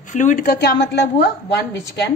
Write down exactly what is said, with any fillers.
Fluid का क्या मतलब हुआ? One which can